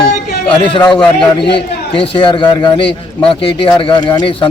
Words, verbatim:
హరీష్ రావు గారు కానీ, కేసీఆర్ గారు కానీ, మా కేటీఆర్ గారు కానీ